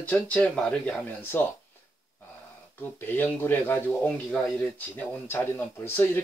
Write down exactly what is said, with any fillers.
전체 마르게 하면서 어, 그 배연굴 해가지고 온기가 이래 지내온 자리는 벌써 이렇게